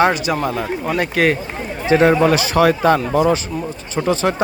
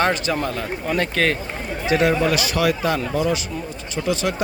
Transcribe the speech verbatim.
আশ জামানাত, অনেকে যেটা বলে শয়তান, বড় ছোট শয়তান।